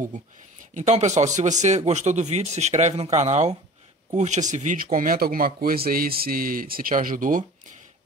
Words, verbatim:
Então, pessoal, se você gostou do vídeo, se inscreve no canal, curte esse vídeo, comenta alguma coisa aí se, se te ajudou.